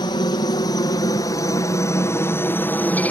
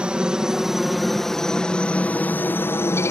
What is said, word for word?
(no speech)